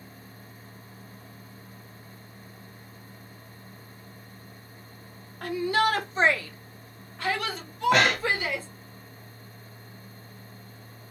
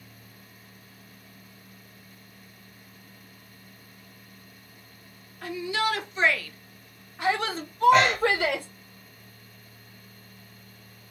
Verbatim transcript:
I'm not afraid. I was born for this.